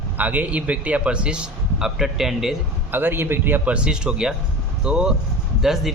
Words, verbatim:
आगे if bacteria persist after ten days, अगर ये बैक्टीरिया परसिस्ट हो गया तो दस दिन